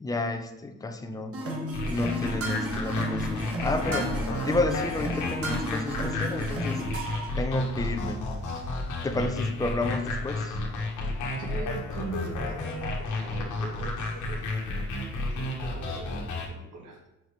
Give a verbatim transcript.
ya este, casi no, no tienen este, la mano. Ah, pero te iba a decir, ahorita tengo unas cosas que hacer, entonces tengo que irme. ¿Te parece si hablamos después?